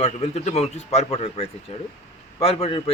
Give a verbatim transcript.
వెళ్తుంటే మమ్మల్ని చూసి పారిపోవడానికి ప్రయత్నించాడు. పారిపోవడానికి